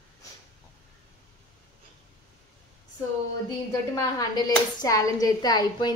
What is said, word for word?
So దీంతో మా hundred days challenge అయితే అయిపోయింది.